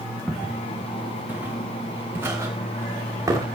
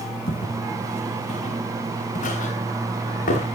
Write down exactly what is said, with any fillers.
(no speech)